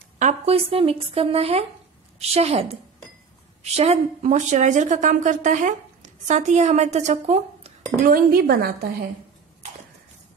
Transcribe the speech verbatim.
आपको इसमें मिक्स करना है शहद। शहद मॉइस्चराइजर का काम करता है, साथ ही यह हमारी त्वचा को ग्लोइंग भी बनाता है।